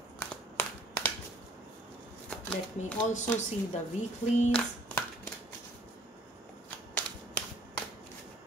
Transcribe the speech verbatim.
Let me also see the weeklies.